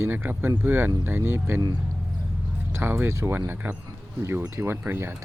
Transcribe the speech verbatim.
นะครับเพื่อนๆในนี้เป็นท้าวเวสสุวรรณนะครับอยู่ที่วัดพระยา